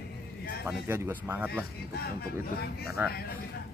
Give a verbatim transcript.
panitia juga semangat lah untuk untuk itu, karena